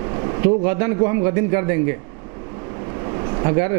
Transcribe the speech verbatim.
तो गदन को हम गदिन कर देंगे। अगर